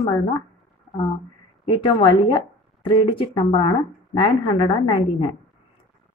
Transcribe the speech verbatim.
വരുന്ന ഏറ്റവും വലിയ ത്രീ ഡിജിറ്റ് നമ്പറാണ് nine hundred and ninety nine.